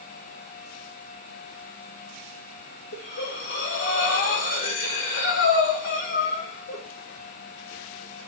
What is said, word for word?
(no speech)